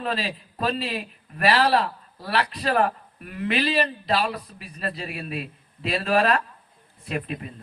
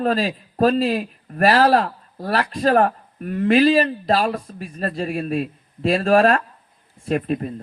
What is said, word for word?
లోనే కొన్ని వేల లక్షల మిలియన్ డాలర్స్ బిజినెస్ జరిగింది. దేని ద్వారా? Safety pin.